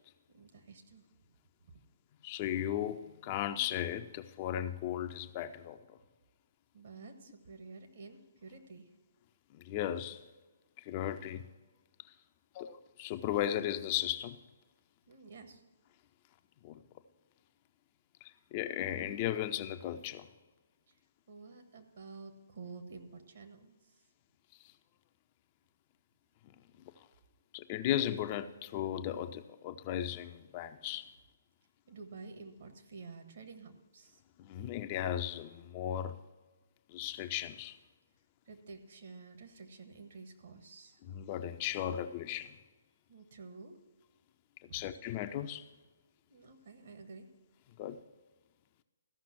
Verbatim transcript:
So you can't say the foreign gold is better outdoor. but superior in purity. Yes, curiosity. The supervisor is the system. Mm, yes, Yeah, eh, India wins in the culture. what about gold import channels? So India is important through the author- authorizing banks. Dubai imports via trading hubs. Mhm. India has more restrictions, Restriction, restriction increase costs. mhm, but ensure regulation. True. Like safety matters. Okay, I agree. Good.